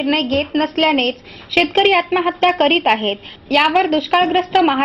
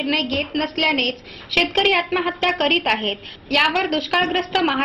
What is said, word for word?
निर्णय घेत नसल्यानेच शेतकरी आत्महत्या करीत आहेत। यावर दुष्काळग्रस्त